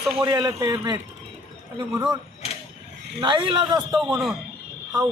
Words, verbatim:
समोर यायला तयार नाहीत आणि म्हणून नाईलाज असतो म्हणून हा